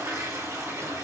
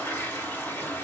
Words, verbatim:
(no speech)